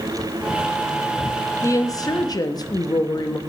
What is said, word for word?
The insurgents, we will remember,